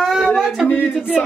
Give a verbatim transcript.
Wacha mjitetea.